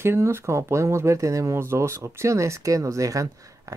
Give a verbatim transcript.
adquirirnos. Como podemos ver, tenemos dos opciones que nos dejan